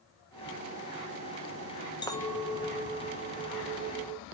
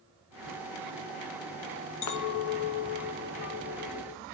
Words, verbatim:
(no speech)